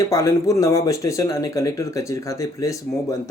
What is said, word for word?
પાલનપુર નવા bus station અને collector કચેરી ખાતે ફ્લેશ મોબ